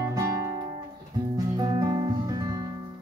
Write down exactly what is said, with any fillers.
(no speech)